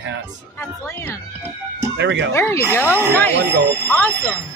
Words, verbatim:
Hats. That's land. There we go. There you go. Nice. One gold. Awesome.